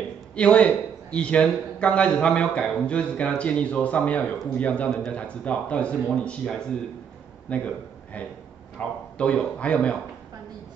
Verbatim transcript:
因为以前刚开始他没有改，我们就一直跟他建议说上面要有不一样，这样人家才知道到底是模拟器还是那个，嘿，好，都有，还有没有？